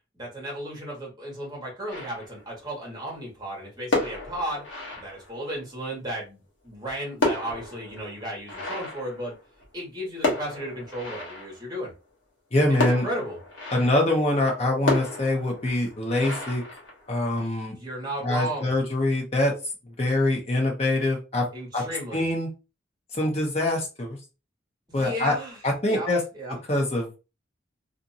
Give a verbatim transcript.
That's an evolution of the insulin pump I currently have. It's, an, it's called an Omnipod, and it's basically a pod that is full of insulin that ran, that obviously, you know, you got to use your phone for it, but it gives you the capacity to control whatever it is you're doing. Yeah, it's man. Incredible. Another one I, I want to say would be LASIK um, You're not eye wrong. surgery. That's very innovative. I've, I've Extremely. seen some disasters, but I, Yeah, I think yeah, that's yeah. because of